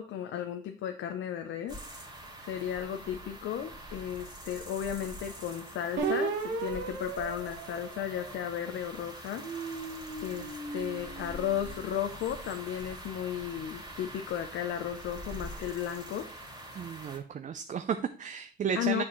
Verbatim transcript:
con algún tipo de carne de res. Sería algo típico, este, obviamente con salsa. Se tiene que preparar una salsa, ya sea verde o roja. Este, arroz rojo también es muy típico de acá, el arroz rojo más que el blanco. No lo conozco. Y le Ah, echan no.